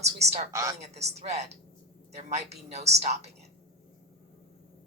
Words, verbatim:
Once we start pulling at this thread, there might be no stopping it.